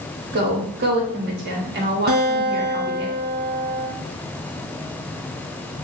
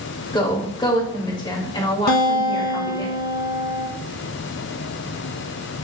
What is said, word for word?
Go. Go with him, Mitya, and I'll watch from here how we get.